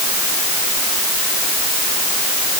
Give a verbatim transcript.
(no speech)